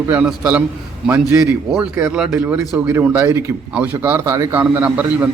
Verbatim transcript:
രൂപയാണ് സ്ഥലം Manjeri. All Kerala delivery സൗകര്യം ഉണ്ടായിരിക്കും. ആവശ്യക്കാർ താഴെ കാണുന്ന നമ്പറിൽ